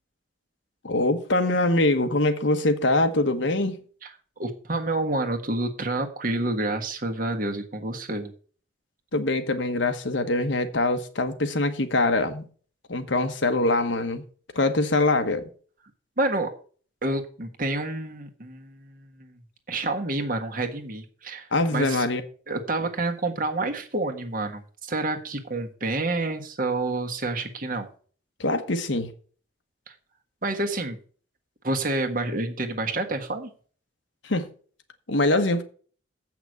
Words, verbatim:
Opa, meu amigo, como é que você tá? Tudo bem? Opa, meu mano, tudo tranquilo, graças a Deus e com você. Tô bem também, graças a Deus, né, e tal. Tava pensando aqui, cara, comprar um celular, mano. Qual é o teu celular, velho? Mano, eu tenho um, um Xiaomi, mano, um Redmi, Ave mas Maria. eu tava querendo comprar um iPhone, mano. Será que compensa ou você acha que não? Claro que sim. Mas assim, você ba- entende bastante iPhone? O melhorzinho.